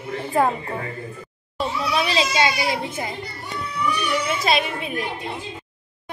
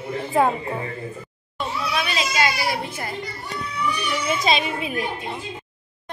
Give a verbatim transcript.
Exam को। तो मम्मा भी लेके आ गए, ये भी चाय, मैं चाय भी पी लेती हूँ।